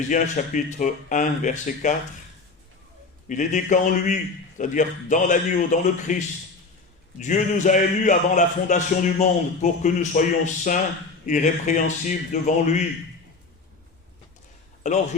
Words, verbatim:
Éphésiens chapitre un, verset quatre, il est dit qu'en lui, c'est-à-dire dans l'agneau, dans le Christ, Dieu nous a élus avant la fondation du monde pour que nous soyons saints, irrépréhensibles devant lui. Alors, je